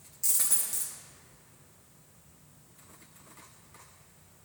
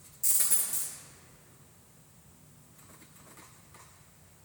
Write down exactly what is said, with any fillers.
(no speech)